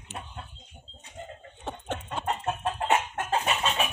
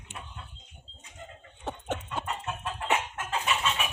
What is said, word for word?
(no speech)